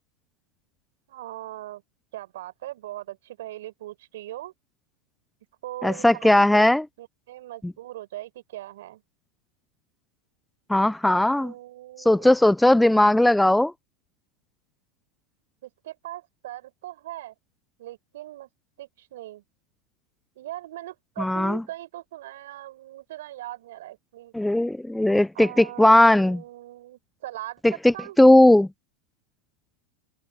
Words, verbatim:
हाँ, क्या बात है, बहुत अच्छी पहेली पूछ रही हो। इसको ऐसा क्या है? समझने में मजबूर हो जाए कि क्या है। हाँ हाँ, हम्म, सोचो सोचो, दिमाग लगाओ। जिसके पास सर तो है लेकिन मस्तिष्क नहीं। यार मैंने कहीं हाँ। कहीं तो सुना है, मुझे ना याद नहीं आ रहा एक्चुअली। अरे, टिक टिक वन, सलाद टिक टिक पत्ता। टू।